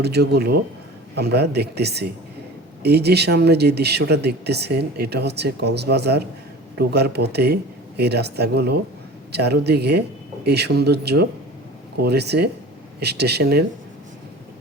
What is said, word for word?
সৌন্দর্যগুলো আমরা দেখতেছি। এই যে সামনে যে দৃশ্যটা দেখতেছেন এটা হচ্ছে কক্সবাজার ঢোকার পথে এই রাস্তাগুলো চারদিকে এই সৌন্দর্য করেছে স্টেশনের